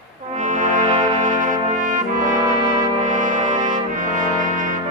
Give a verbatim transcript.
(no speech)